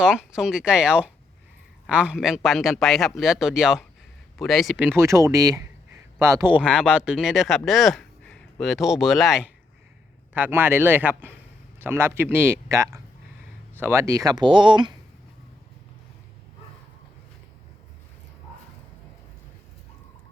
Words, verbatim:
สองส่งใกล้ๆเอาเอาแบ่งปันกันไปครับเหลือตัวเดียวผู้ใดสิเป็นผู้โชคดีบ่าวโทรหาบ่าวตึงเนี่ยเด้อครับเด้อเบอร์โทรเบอร์ไลน์ทักมาได้เลยครับสำหรับคลิปนี้กะสวัสดีครับผม